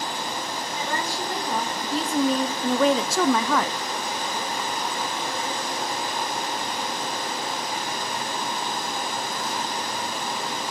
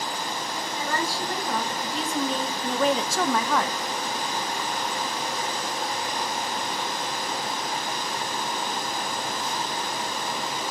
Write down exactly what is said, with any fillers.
At last she went off, abusing me in a way that chilled my heart.